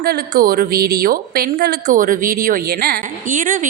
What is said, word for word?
ஆண்களுக்கு ஒரு வீடியோ, பெண்களுக்கு ஒரு வீடியோ என இரு